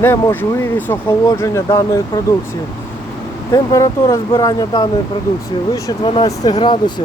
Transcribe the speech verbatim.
неможливість охолодження даної продукції. Температура збирання даної продукції вище дванадцяти градусів.